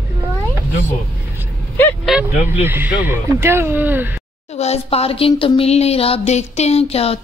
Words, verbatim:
तो guys parking तो मिल नहीं रहा, अब देखते हैं क्या होता है।